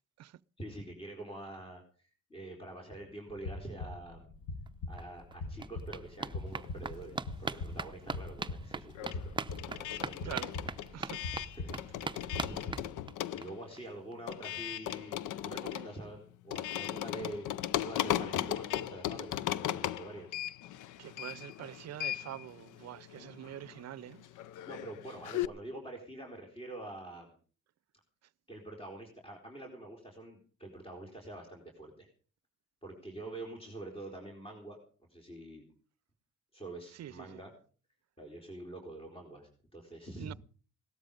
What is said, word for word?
Sí, sí, que quiere como a, eh, para pasar el tiempo ligarse a, a, a chicos, pero que sean como unos perdedores. Porque el protagonista, claro, se supera como claro. Y luego así, alguna otra así, preguntas o alguna de que pueda ser parecida de Fabo. Buah, es que esa es muy original, ¿eh? No, pero bueno, vale, cuando digo parecida me refiero a que el protagonista, a, a mí lo que me gusta son que el protagonista sea bastante fuerte. Porque yo veo mucho, sobre todo también manga, no sé si solo ves sí, manga. Sí, sí. Claro, yo soy un loco de los manguas, entonces... No.